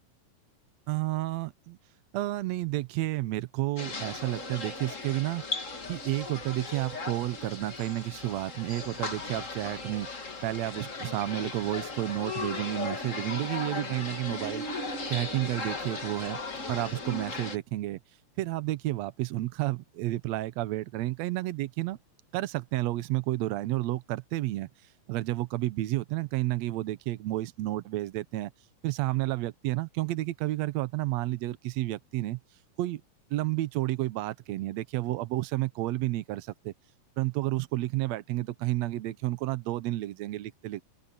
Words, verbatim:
अ अ, नहीं देखिए मेरे को ऐसा लगता है देखिए इसके बिना कि एक होता है देखिए आप कॉल करना कहीं न कहीं शुरुआत में, एक होता है देखिए आप चैट में पहले आप उसको सामने वाले को वॉइस कोई नोट भेजेंगे, मैसेज भेजेंगे। देखिए ये भी कहीं न कहीं मोबाइल चैटिंग का ही देखिए एक वो है और आप उसको मैसेज देखेंगे। फिर आप देखिए वापस उनका रिप्लाई का वेट करेंगे। कहीं न कहीं देखिए ना कर सकते हैं लोग इसमें कोई दो राय नहीं और लोग करते भी हैं। अगर जब वो कभी बिज़ी होते हैं ना कहीं न कहीं वो देखिए एक वॉइस नोट भेज देते हैं। फिर सामने वाला व्यक्ति है ना क्योंकि देखिए कभी-कभार क्या होता है ना मान लीजिए अगर किसी व्यक्ति ने कोई लंबी-चौड़ी कोई बात कहनी है, देखिए वो अब उस समय कॉल भी नहीं कर सकते, परंतु अगर उसको लिखने बैठेंगे तो कहीं न कहीं देखिए उनको ना दो दिन लग जाएँगे लिखते-लिखते।